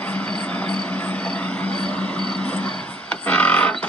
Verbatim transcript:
(no speech)